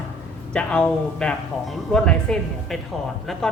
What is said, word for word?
จะเอาแบบของลวดลายเส้นเนี่ยไปถอดแล้วก็